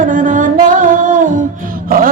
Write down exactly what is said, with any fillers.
na na na